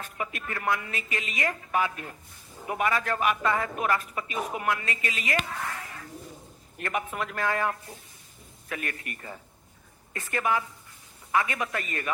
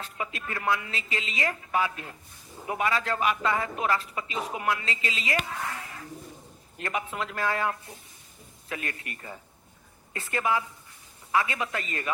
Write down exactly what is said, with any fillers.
राष्ट्रपति फिर मानने के लिए बाध्य है। दोबारा जब आता है तो राष्ट्रपति उसको मानने के लिए, ये बात समझ में आया आपको? चलिए ठीक है। इसके बाद आगे बताइएगा।